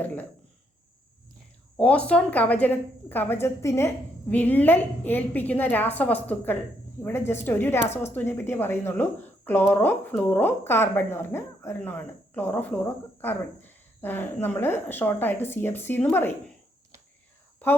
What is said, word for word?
Ozone കവച കവചത്തിന് വിള്ളൽ ഏൽപ്പിക്കുന്ന രാസവസ്തുക്കൾ. ഇവിടെ ജസ്റ്റ് ഒരു രാസവസ്തുവിനെ പറ്റിയേ പറയുന്നുള്ളൂ. ക്ലോറോ ഫ്ലൂറോ കാർബൺ എന്ന് പറഞ്ഞ ഒരെണ്ണമാണ്. ക്ലോറോ ഫ്ലൂറോ കാർബൺ നമ്മൾ ഷോർട്ടായിട്ട് സി എഫ് സി എന്ന് പറയും.